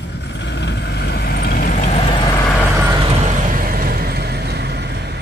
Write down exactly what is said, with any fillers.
(no speech)